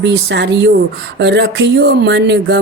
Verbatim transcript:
बिसारियो रखियो मन गम